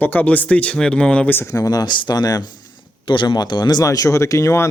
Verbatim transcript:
Поки блистить, ну я думаю, вона висохне, вона стане теж матова. Не знаю, чого такий нюанс.